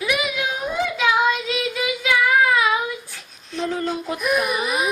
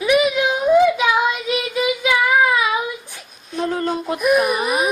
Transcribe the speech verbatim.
Lulu, ako dito sa house. Nalulungkot ka?